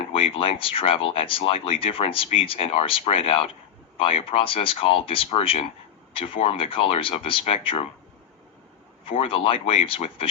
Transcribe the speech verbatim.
wavelengths travel at slightly different speeds and are spread out, by a process called dispersion, to form the colors of the spectrum. For the light waves with the